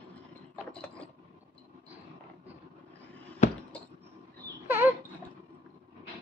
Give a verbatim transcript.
(no speech)